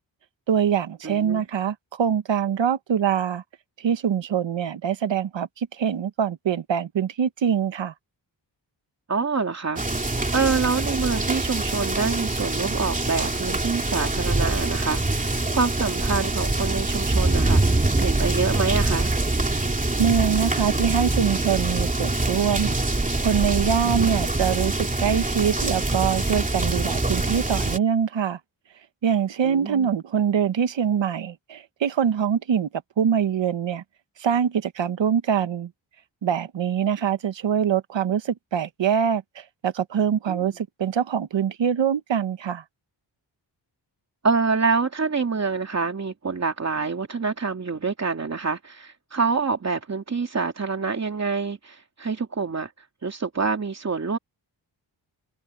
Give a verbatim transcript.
ตัวอย่างเช่นอือฮึนะคะโครงการรอบจุฬาที่ชุมชนเนี่ยได้แสดงความคิดเห็นก่อนเปลี่ยนแปลงพื้นที่จริงค่ะ อ๋อเหรอคะเออแล้วในเมืองที่ชุมชนได้มีส่วนร่วมออกแบบพื้นที่สาธารณะนะคะความสัมพันธ์ของคนในชุมชนนะคะเปลี่ยนไปเยอะไหมอะคะเมืองนะคะที่ให้ชุมชนมีส่วนร่วมคนในย่านเนี่ยจะรู้สึกใกล้ชิดแล้วก็ช่วยกันดูแลพื้นที่ต่อเนื่องค่ะอย่างอืเช่นถนนมคนเดินที่เชียงใหม่ที่คนท้องถิ่นกับผู้มาเยือนเนี่ยสร้างกิจกรรมร่วมกันแบบนี้นะคะจะช่วยลดความรู้สึกแปลกแยกแล้วก็เพิ่มคอืม วามรู้สึกเป็นเจ้าของพื้นที่ร่วมกันค่ะ เออแล้วถ้าในเมืองนะคะมีคนหลากหลายวัฒนธรรมอยู่ด้วยกันอะนะคะเขาออกแบบพื้นที่สาธารณะยังไงให้ทุกกลุ่มอะรู้สึกว่ามีส่วนร่วม